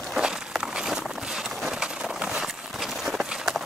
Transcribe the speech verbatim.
(no speech)